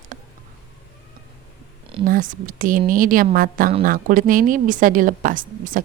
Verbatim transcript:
Nah seperti ini dia matang. Nah kulitnya ini bisa dilepas, bisa